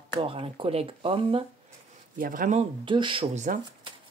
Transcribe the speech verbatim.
rapport à un collègue homme, il y a vraiment deux choses. Hein.